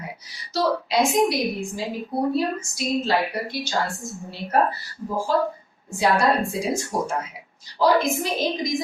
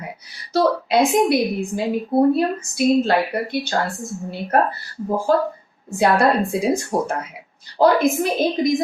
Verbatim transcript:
है। तो ऐसे बेबीज में मेकोनियम स्टेन्ड लाइकर के चांसेस होने का बहुत ज्यादा इंसिडेंस होता है। और इसमें एक रीजन